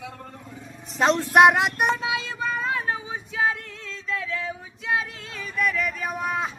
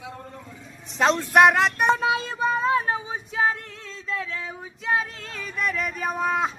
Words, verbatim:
संसारात नाही बाळा उच्चारी दर उच्चारी दर देवा